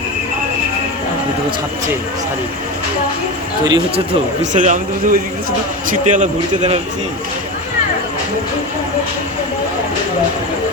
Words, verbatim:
দেখো ছাপছে শাড়ি তৈরি হচ্ছে তো বিশ্বাস আমি তো ওই দিকে শুধু শীতে গেলা ঘুরতে দেখাচ্ছি